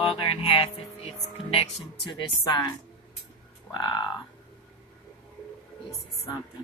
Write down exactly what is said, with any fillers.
Father and has its, its connection to this sign. Wow. This is something.